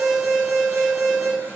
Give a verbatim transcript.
(no speech)